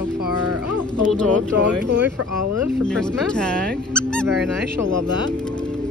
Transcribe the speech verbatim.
So far, oh, little, little dog, dog toy. toy for Olive for Christmas. Tag. Very nice. She'll love that.